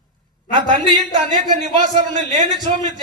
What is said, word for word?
నా తండ్రి ఇంటి అనేక నివాసాలను లేనిచో